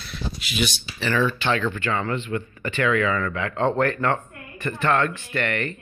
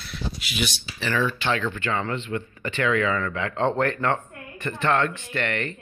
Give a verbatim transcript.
She's just in her tiger pajamas with a terrier on her back. Oh, wait, no. T Tug, stay.